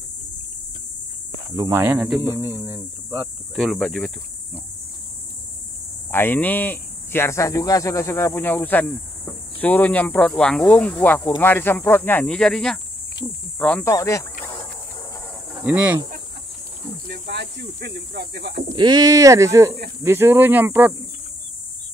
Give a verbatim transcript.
Lumayan nanti ini, ini, ini lebat, tuh lebat juga tuh. Nah, ini si Arsa juga saudara-saudara punya urusan, suruh nyemprot wanggung, buah kurma disemprotnya, ini jadinya rontok dia. Ini iya disuruh, disuruh nyemprot